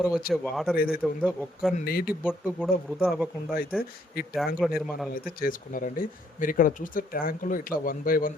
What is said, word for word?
వచ్చే వాటర్ ఏదైతే ఉందో ఒక్క నీటి బొట్టు కూడా వృధా అవ్వకుండా అయితే ఈ ట్యాంకుల నిర్మాణాలు అయితే చేసుకున్నారండి. మీరు ఇక్కడ చూస్తే ట్యాంకులు ఇట్లా వన్ బై వన్